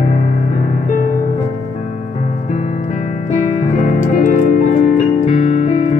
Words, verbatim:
(no speech)